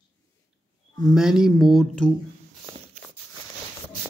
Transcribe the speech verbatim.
many more too.